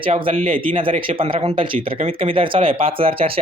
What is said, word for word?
आवक झालेली आहे तीन हजार एकशे पंधरा क्विंटलची, तर कमीत कमी दर चालू आहे पाच हजार चारशे